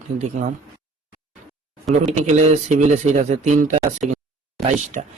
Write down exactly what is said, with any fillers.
দেখলাম পলিটেকনিক্যালে সিভিলে সিট আছে তিনটা, সেকেন্ড বাইশটা।